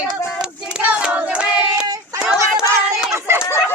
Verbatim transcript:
Jingle all the way.